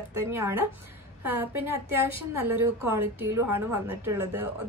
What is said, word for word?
തന്നെയാണ്. പിന്നെ അത്യാവശ്യം നല്ലൊരു ക്വാളിറ്റിയിലുമാണ് വന്നിട്ടുള്ളത്.